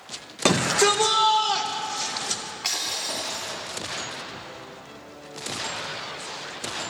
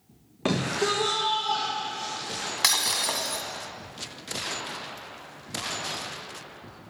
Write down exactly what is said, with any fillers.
(no speech)